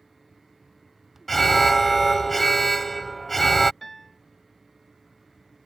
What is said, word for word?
(no speech)